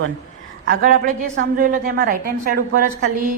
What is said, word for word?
આગળ આપણે જે સમ જોયેલો તેમાં રાઈટ હેન્ડ સાઈડ ઉપર જ ખાલી